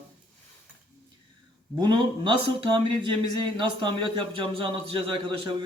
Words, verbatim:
Bunu nasıl tamir edeceğimizi, nasıl tamirat yapacağımızı anlatacağız arkadaşlar.